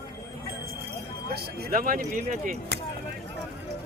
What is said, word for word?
जमानी भीम्याचे